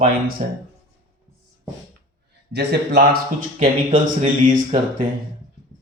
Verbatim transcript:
Spines है। जैसे plants कुछ केमिकल्स रिलीज करते हैं,